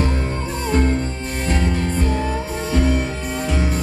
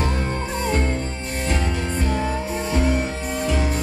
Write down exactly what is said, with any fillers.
(no speech)